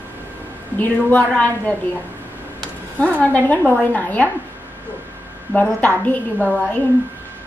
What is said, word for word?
Di luar aja dia. Hah, tadi kan bawain ayam. Baru tadi dibawain.